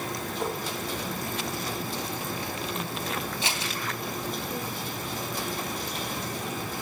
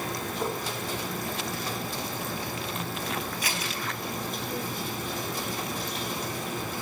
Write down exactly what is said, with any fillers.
(no speech)